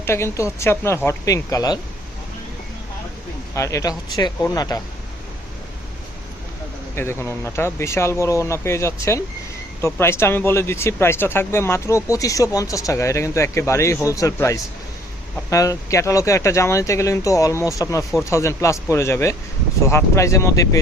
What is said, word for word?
এটা কিন্তু হচ্ছে আপনার হট পিঙ্ক কালার, আর এটা হচ্ছে ওড়নাটা। এই দেখুন ওড়নাটা, বিশাল বড় ওড়না পেয়ে যাচ্ছেন। তো প্রাইসটা আমি বলে দিচ্ছি, প্রাইসটা থাকবে মাত্র পঁচিশশো পঞ্চাশ টাকা। এটা কিন্তু একেবারেই হোলসেল প্রাইস। আপনার ক্যাটালগে একটা জামা নিতে গেলে কিন্তু অলমোস্ট আপনার ফোর থাউজেন্ড প্লাস পড়ে যাবে। সো হাফ প্রাইসের মধ্যে